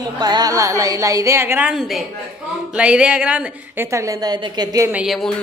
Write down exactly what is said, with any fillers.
Para la, la, la idea grande, la idea grande. Esta Glenda desde que tío y me llevo un